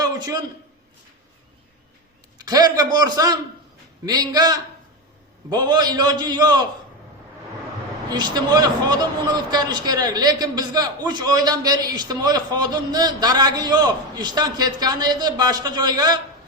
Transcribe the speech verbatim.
uchun qayerga borsam menga bobo iloji yo'q. İjtimoiy xodim uni o'tkazish kerak. Lekin bizga uch oydan beri ijtimoiy xodimni daragi yo'q. Ishdan ketgan edi, boshqa joyga